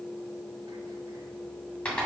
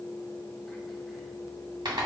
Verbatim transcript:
(no speech)